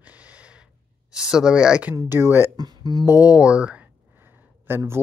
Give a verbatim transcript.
so that way I can do it more than vlog.